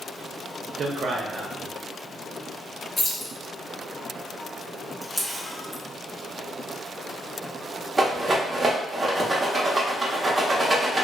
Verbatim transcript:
Don't cry about it.